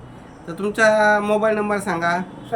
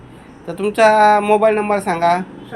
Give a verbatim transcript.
तर तुमचा mobile number सांगा.